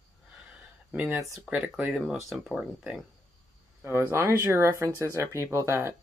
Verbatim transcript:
I mean, that's critically the most important thing. So as long as your references are people that